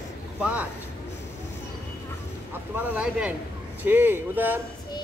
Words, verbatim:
पाँच। अब तुम्हारा राइट हैंड छः, उधर